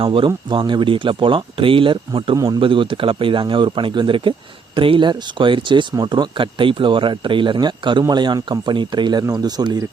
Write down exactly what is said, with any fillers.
வரும். வாங்க வீடியோக்குள்ள போகலாம். ட்ரெய்லர் மற்றும் ஒன்பது கொத்து கலப்பை தாங்க ஒரு பணிக்கு வந்திருக்கு. ட்ரெய்லர் ஸ்கொயர் சேஸ் மற்றும் கட் டைப்பில் வர ட்ரெய்லருங்க. கருமலையான் கம்பெனி ட்ரெய்லர்னு வந்து சொல்லியிருக்கு.